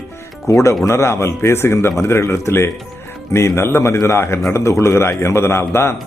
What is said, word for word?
கூட உணராமல் பேசுகின்ற மனிதர்களிடத்திலே நீ நல்ல மனிதனாக நடந்து கொள்கிறாய் என்பதனால்தான்